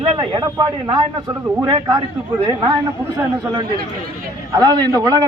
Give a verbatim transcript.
இல்ல இல்ல எடப்பாடி நான் என்ன சொல்றது, ஊரே காரி துப்புது, நான் என்ன புதுசா என்ன சொல்ல வேண்டியது. அதாவது இந்த உலக